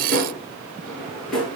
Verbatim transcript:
(no speech)